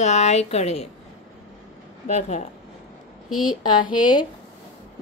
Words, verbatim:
गायकडे. बघा, ही आहे